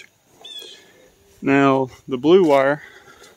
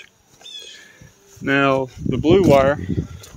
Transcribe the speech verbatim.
Now, the blue wire